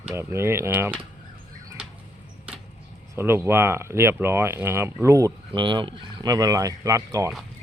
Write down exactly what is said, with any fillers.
แบบนี้นะครับสรุปว่าเรียบร้อยนะครับรูดนะครับไม่เป็นไรรัดก่อน